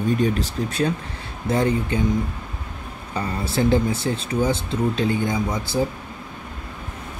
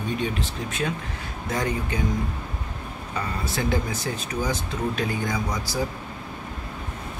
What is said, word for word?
video description. There you can uh, send a message to us through Telegram, WhatsApp.